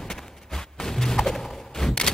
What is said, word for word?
(no speech)